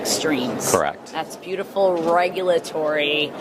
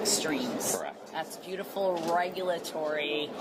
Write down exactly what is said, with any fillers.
extremes. Correct. That's beautiful regulatory